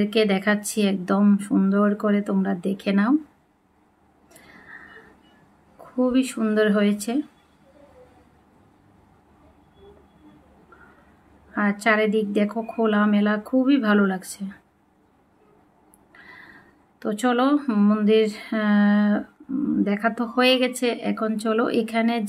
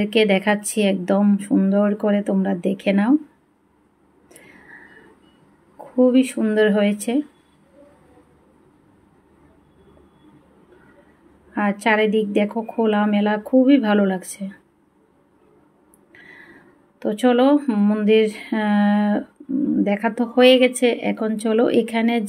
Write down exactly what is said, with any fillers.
কে দেখাচ্ছি একদম সুন্দর করে, তোমরা দেখে নাও। খুবই সুন্দর হয়েছে। আর চারিদিক দেখো খোলা মেলা, খুবই ভালো লাগছে। তো চলো মন্দির দেখা তো হয়ে গেছে, এখন চলো এখানে